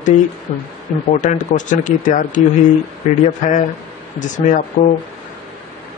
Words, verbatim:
important question की तैयार की हुई पीडीएफ है, जिसमें आपको